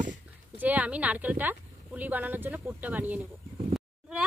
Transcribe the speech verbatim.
যে আমি নারকেলটা পুলি বানানোর জন্য পুরটা বানিয়ে নেব। বন্ধুরা